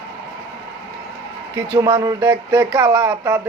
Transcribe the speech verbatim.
কিছু মানুষ দেখতে কালা, তাদের